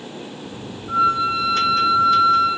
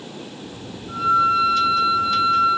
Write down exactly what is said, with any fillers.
(no speech)